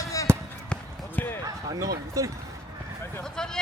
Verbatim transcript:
안 넘어. 쏘리.